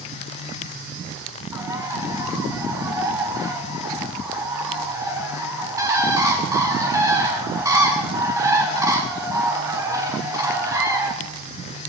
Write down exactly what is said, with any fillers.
(no speech)